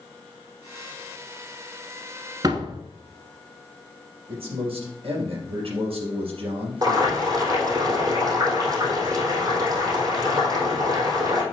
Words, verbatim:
Its most eminent virtuoso was John